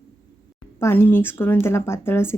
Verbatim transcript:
पाणी मिक्स करून त्याला पातळ असे